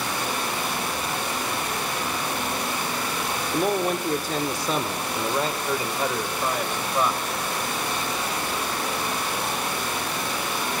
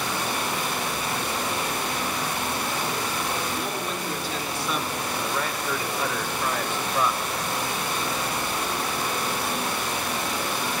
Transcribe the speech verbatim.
No one to attend the summit, and the rat heard an utter cry of surprise.